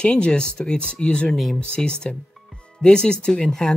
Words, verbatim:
changes to its username system. This is to enhance